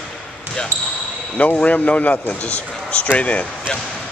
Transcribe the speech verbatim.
Yeah. No rim, no nothing, just straight in. Yeah.